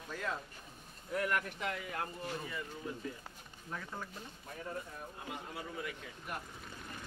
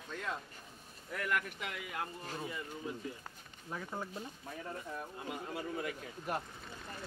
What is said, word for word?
भैया ए लाकेशটা আমগো ইয়া রুমে দিয়ে লাগে তালাক বলা আমার আমার রুমে রাখে যা